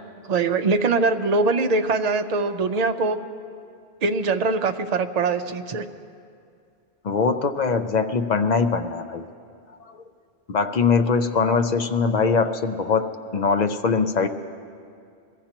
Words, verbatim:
वही, वही। लेकिन अगर ग्लोबली देखा जाए तो दुनिया को इन जनरल काफी फर्क पड़ा इस चीज से। वो तो मैं एग्जैक्टली exactly पढ़ना ही पढ़ना है भाई। बाकी मेरे को इस कॉन्वर्सेशन में भाई आपसे बहुत नॉलेजफुल इंसाइट